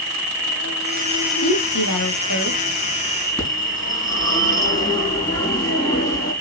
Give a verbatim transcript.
You see that old coat?